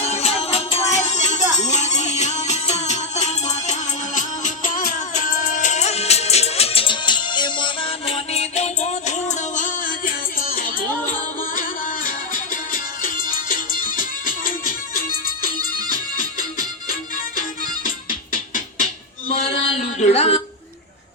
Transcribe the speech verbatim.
મારા લુગડા